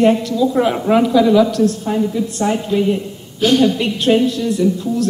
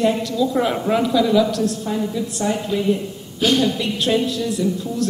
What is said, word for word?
You have to walk around quite a lot to find a good site where you don't have big trenches and pools.